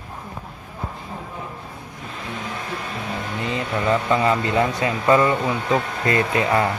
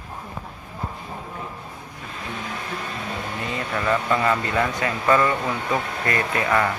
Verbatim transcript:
Ini adalah pengambilan sampel untuk B T A.